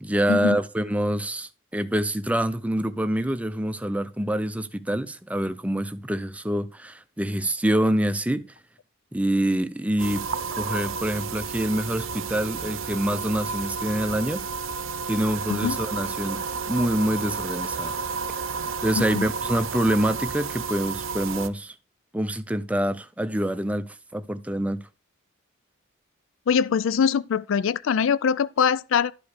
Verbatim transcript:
Ya Ujú. fuimos, eh, pues estoy trabajando con un grupo de amigos, ya fuimos a hablar con varios hospitales, a ver cómo es su proceso de gestión y así. Y, y coger, por ejemplo, aquí el mejor hospital, el que más donaciones tiene al año, tiene un proceso de donación muy, muy desorganizado. Entonces ahí vemos una problemática que pues, podemos, podemos intentar ayudar en algo, aportar en algo. Oye, pues es un súper proyecto, ¿no? Yo creo que puede estar